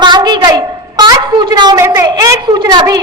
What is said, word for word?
मांगी गई पांच सूचनाओं में से एक सूचना भी